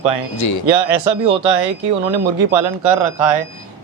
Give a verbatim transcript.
पाए जी। या ऐसा भी होता है कि उन्होंने मुर्गी पालन कर रखा है